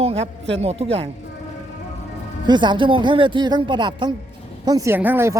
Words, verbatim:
ชั่วโมงครับเสร็จหมดทุกอย่างคือสามชั่วโมงทั้งเวทีทั้งประดับทั้งทั้งเสียงทั้งอะไร